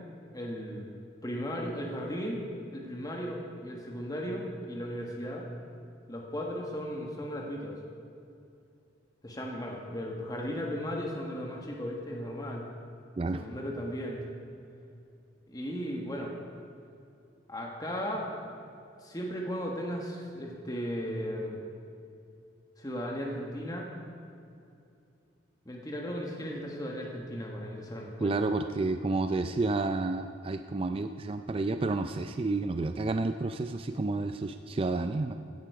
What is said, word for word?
el primario, el jardín, el primario, el secundario y la universidad, los cuatro son, son gratuitos. Se llaman, bueno, el jardín y el primario son de los más chicos, ¿viste? Es normal. Claro. El secundario también. Y bueno, acá, siempre y cuando tengas este, ciudadanía argentina, mentira, creo que ni siquiera necesitas ciudadanía argentina para ingresar. Claro, porque como te decía, hay como amigos que se van para allá, pero no sé si, no creo que hagan el proceso así como de su ciudadanía, ¿no?